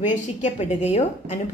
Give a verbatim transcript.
ഉപേക്ഷിക്കപ്പെടുകയോ അനുഭവ